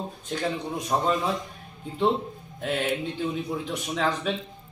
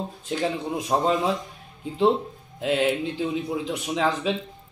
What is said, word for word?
সেখানে কোনো সভা নয়, কিন্তু এমনিতে উনি পরিদর্শনে আসবেন।